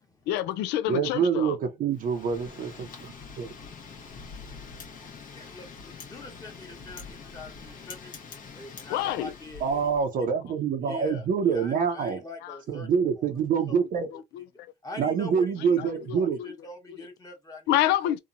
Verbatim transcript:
Yeah, but you sit in the There's church really a though. cathedral, but it's, it's a, it's Look, Judah sent me to Philly. You guys, he sent me, and that's all I Right. did. oh, so that's what he was on. Hey, Yeah, Judah, yeah. I ain't, I now, ain't like go so searching Judah, could for it. you He go told get me. that? He, I Now didn't you know good, where you he good, sent me that to. He Judah. just told me get a clip drive. I need Man, don't be